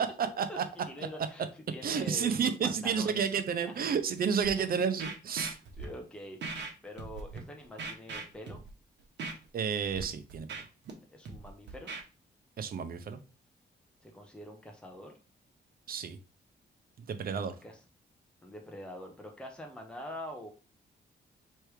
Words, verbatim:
Si tienes, si tienes lo que hay que tener. Si tienes lo que hay que tener, sí. Ok, pero ¿este animal tiene pelo? Eh, sí, tiene pelo. ¿Es un mamífero? Es un mamífero. ¿Se considera un cazador? Sí. Depredador. Un depredador. ¿Pero caza en manada o